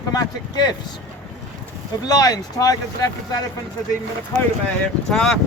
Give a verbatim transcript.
Diplomatic gifts of lions, tigers, leopards, elephants. There's even a polar bear here at the tower.